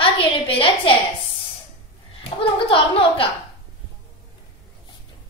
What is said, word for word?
ആ ഗെയിമിന്റെ പേര് ചെസ്. അപ്പൊ നമുക്ക് തുറന്നു നോക്കാം.